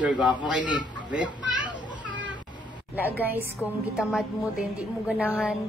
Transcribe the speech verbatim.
Sir, gwapo kayo ni. Be? Na guys, kung gitamad mo, din di mo ganahan